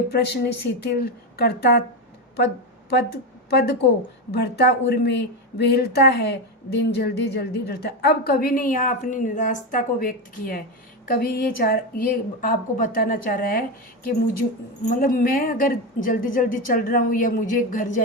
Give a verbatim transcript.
प्रश्न शिथिल करता, पद पद पद को भरता उर में बहलता है, दिन जल्दी जल्दी ढलता। अब कवि ने यहाँ अपनी निराशा को व्यक्त किया है। कवि ये चाह ये आपको बताना चाह रहा है कि मुझे मतलब मैं अगर जल्दी जल्दी चल रहा हूँ या मुझे घर जा